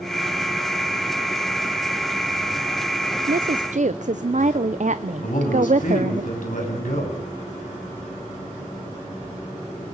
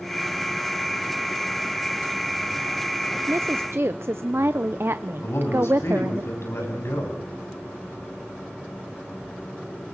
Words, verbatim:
Missus Jukes is mightily at me to go with her.